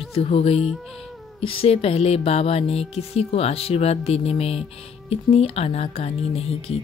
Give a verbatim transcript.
मृत्यु हो गई। इससे पहले बाबा ने किसी को आशीर्वाद देने में इतनी आनाकानी नहीं की